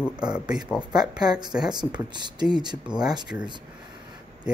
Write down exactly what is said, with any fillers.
uh, baseball fat packs. They had some prestige blasters.